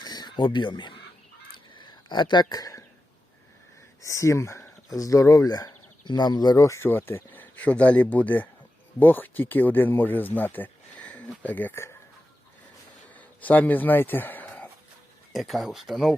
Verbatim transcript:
в об'ємі. А так, всім здоров'я нам вирощувати, що далі буде, Бог тільки один може знати. Так як самі знаєте, яка установка.